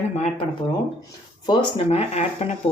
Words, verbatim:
நம்ம ஆட் பண்ண போகிறோம். ஃபர்ஸ்ட் நம்ம ஆட் பண்ண போ